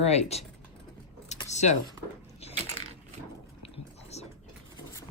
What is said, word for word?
All right, so